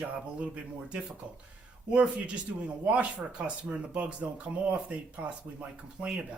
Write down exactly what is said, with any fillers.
job a little bit more difficult. Or if you're just doing a wash for a customer and the bugs don't come off, they possibly might complain about